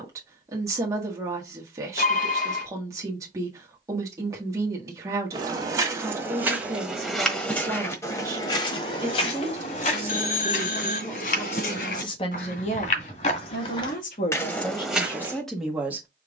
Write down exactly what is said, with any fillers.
and some other varieties of fish with which this pond seemed to be almost inconveniently crowded, had all the appearance of rather slight pressure. It seemed impossible to believe that we were absolutely suspended in the air. Now, the last word that the Welsh painter said to me was,